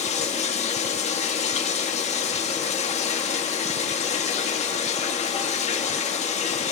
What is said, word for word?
(no speech)